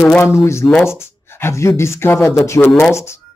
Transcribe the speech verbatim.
the one who is lost? Have you discovered that you're lost?